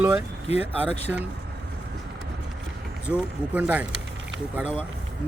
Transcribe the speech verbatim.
आहे की आरक्षण जो भूखंड आहे तो काढावा.